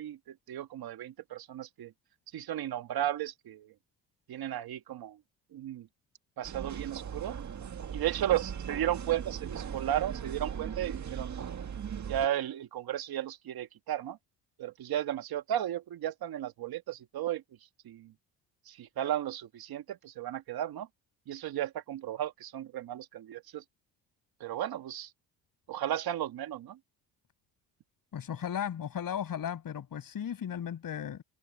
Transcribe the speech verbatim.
te digo, como de veinte personas que sí son innombrables, que tienen ahí como un pasado bien oscuro. Y de hecho los, se dieron cuenta, se les colaron, se dieron cuenta y dijeron, ya el, el Congreso ya los quiere quitar, ¿no? Pero pues ya es demasiado tarde, yo creo que ya están en las boletas y todo, y pues si, si jalan lo suficiente, pues se van a quedar, ¿no? Y eso ya está comprobado que son re malos candidatos. Pero bueno, pues ojalá sean los menos, ¿no? Pues ojalá, ojalá, ojalá, pero pues sí, finalmente